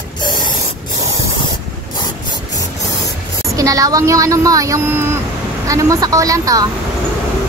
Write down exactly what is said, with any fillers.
Kinalawang yung ano mo, yung ano mo sa kulang to.